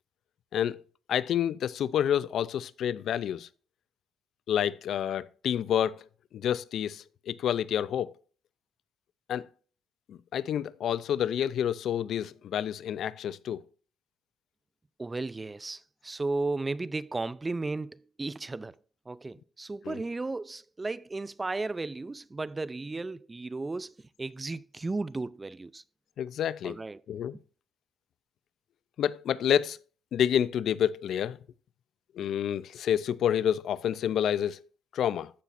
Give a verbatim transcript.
And I think the superheroes also spread values like uh, teamwork, justice, equality, or hope. And I think the- also the real heroes show these values in actions too. Well, yes. So maybe they complement each other. Okay. Mm. Superheroes like inspire values, but the real heroes execute those values. All Exactly. right. Mhm. But but let's dig into debate layer. Mm, say superheroes often symbolizes trauma.